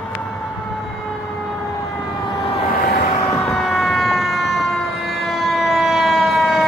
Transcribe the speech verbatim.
(no speech)